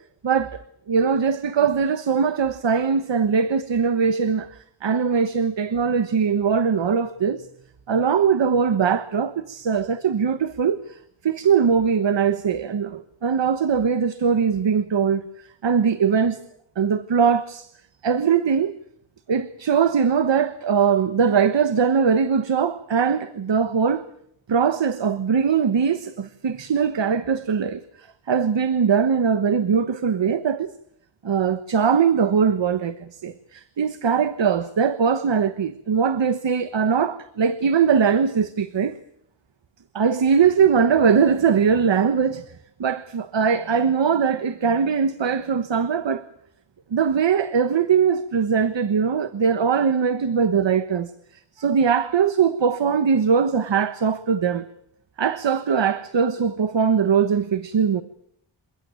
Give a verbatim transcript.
But you know, just because there is so much of science and latest innovation, animation, technology involved in all of this, along with the whole backdrop, it's uh, such a beautiful fictional movie when I say, and, and also the way the story is being told, and the events and the plots, everything. It shows, you know, that um, the writers done a very good job, and the whole process of bringing these fictional characters to life has been done in a very beautiful way that is uh, charming the whole world, I can say. These characters, their personalities, and what they say are not like even the language they speak, right? I seriously wonder whether it's a real language, but I, I know that it can be inspired from somewhere, but the way everything is presented, you know, they're all invented by the writers. So the actors who perform these roles, are hats off to them. Hats off to actors who perform the roles in fictional movies.